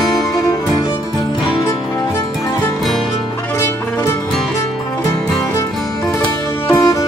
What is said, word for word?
(no speech)